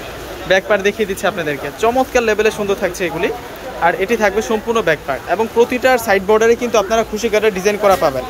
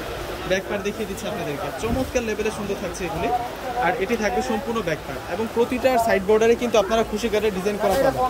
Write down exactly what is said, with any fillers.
Back part দেখিয়ে দিচ্ছি আপনাদেরকে, চমৎকার লেভেলে সুন্দর থাকছে এগুলি। আর এটি থাকবে সম্পূর্ণ ব্যাক পার্ট এবং প্রতিটার সাইড বর্ডারে কিন্তু আপনারা খুশি কালার ডিজাইন করা পাবেন।